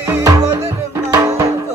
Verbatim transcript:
(no speech)